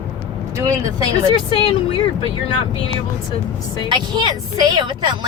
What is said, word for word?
doing the thing. Because you're saying weird, but you're not being able to say. I can't say it without like.